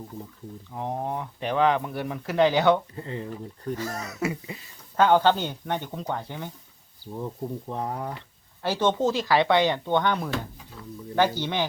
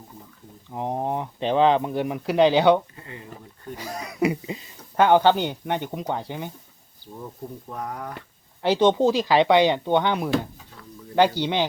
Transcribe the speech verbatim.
มาคืนอ๋อแต่ว่าบังเอิญมันขึ้นได้แล้วเออมันขึ้นได้ถ้าเอาทับนี่น่าจะคุ้มกว่าใช่ไหมโอ้คุ้มกว่าไอตัวผู้ที่ขายไปอ่ะตัวห้าหมื่นอ่ะได้กี่แม่